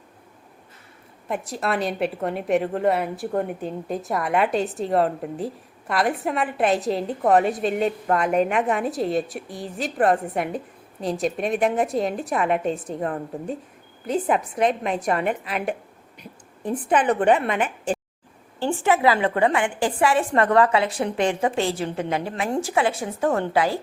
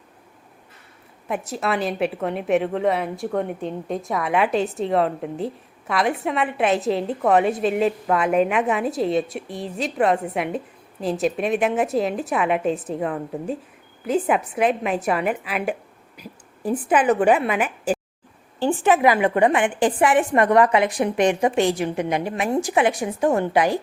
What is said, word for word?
పచ్చి ఆనియన్ పెట్టుకొని పెరుగులో అంచుకొని తింటే చాలా టేస్టీగా ఉంటుంది. కావలసిన వాళ్ళు ట్రై చేయండి. కాలేజ్ వెళ్ళే వాళ్ళైనా కానీ చేయొచ్చు. ఈజీ ప్రాసెస్ అండి. నేను చెప్పిన విధంగా చేయండి, చాలా టేస్టీగా ఉంటుంది. Please subscribe my channel. And ఇన్స్టాలో కూడా మన ఇన్స్టాగ్రామ్లో కూడా మన ఎస్ఆర్ఎస్ మగవా కలెక్షన్ పేరుతో పేజ్ ఉంటుందండి. మంచి కలెక్షన్స్తో ఉంటాయి.